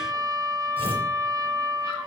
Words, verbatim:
(no speech)